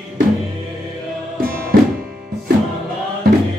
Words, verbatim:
(no speech)